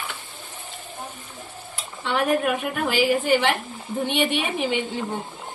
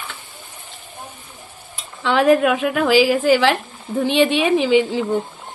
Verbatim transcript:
আমাদের রসাটা হয়ে গেছে, এবার ধনিয়া দিয়ে নিয়ে নিব।